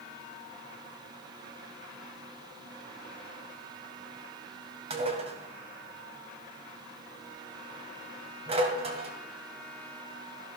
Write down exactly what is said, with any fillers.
(no speech)